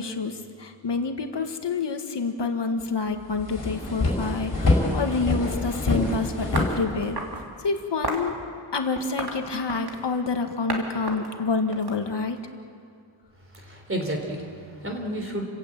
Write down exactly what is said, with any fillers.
issues. Many people still use simple ones like one two three four five or reuse the same password everywhere. So if one a website get hacked, all their account become vulnerable, right? Exactly. I mean, we should